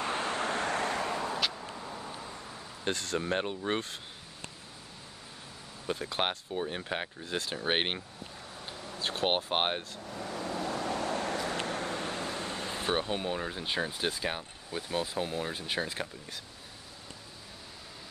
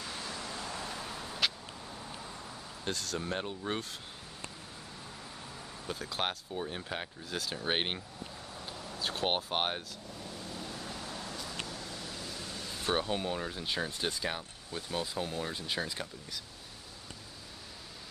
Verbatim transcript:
This is a metal roof with a class four impact resistant rating, which qualifies for a homeowner's insurance discount with most homeowners insurance companies.